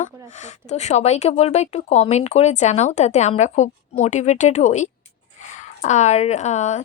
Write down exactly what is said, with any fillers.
তো সবাইকে বলবো একটু কমেন্ট করে জানাও, তাতে আমরা খুব মোটিভেটেড হই। আর